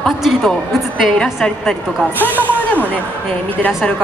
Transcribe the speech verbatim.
バッチリと映っていらっしゃったりとか、そういうところでもね、えー、見てらっしゃる方